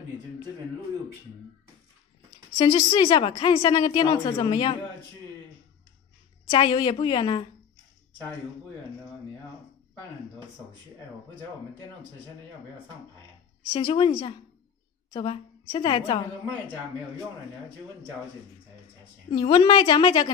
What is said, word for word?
这边这边路又平。先去试一下吧，看一下那个电动车怎么样。加油也不远呢。加油不远的话，你要办很多手续。哎，我不知道我们电动车现在要不要上牌。先去问一下，走吧。现在还早。那个卖家没有用了，你要去问交警才才行。你问卖家，卖家肯定。